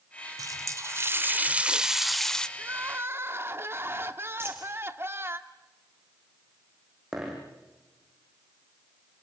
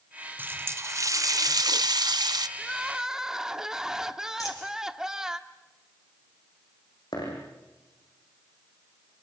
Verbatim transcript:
(no speech)